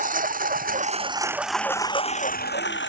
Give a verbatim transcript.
(no speech)